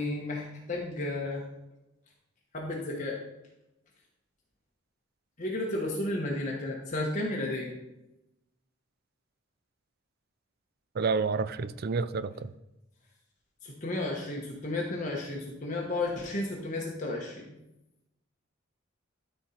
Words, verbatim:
محتاج آه، حبة ذكاء. هجرة الرسول المدينة كانت سنة كام ميلادية؟ لا ما أعرفش، تديني اختيارات طيب. ستمية وعشرين، ستمية واتنين وعشرين، ستمية واربعة وعشرين، ستمية وستة وعشرين.